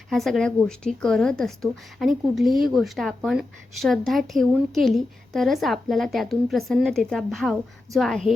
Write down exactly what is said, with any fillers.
ह्या सगळ्या गोष्टी करत असतो आणि कुठलीही गोष्ट आपण श्रद्धा ठेवून केली तरच आपल्याला त्यातून प्रसन्नतेचा भाव जो आहे